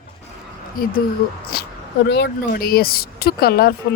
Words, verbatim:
ಇದು ರೋಡ್ ನೋಡಿ ಎಷ್ಟು ಕಲರ್ಫುಲ್